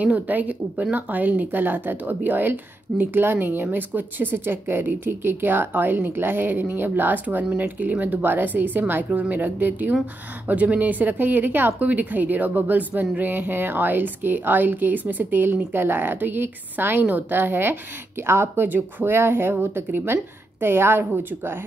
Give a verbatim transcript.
होता है कि ऊपर ना ऑयल निकल आता है, तो अभी ऑयल निकला नहीं है। मैं इसको अच्छे से चेक कर रही थी कि क्या ऑयल निकला है या नहीं। अब लास्ट वन मिनट के लिए मैं दोबारा से इसे माइक्रोवेव में रख देती हूँ। और जब मैंने इसे रखा, ये देखिए आपको भी दिखाई दे रहा हो बबल्स बन रहे हैं ऑयल्स के ऑयल के, इसमें से तेल निकल आया। तो ये एक साइन होता है कि आपका जो खोया है वो तकरीबन तैयार हो चुका है।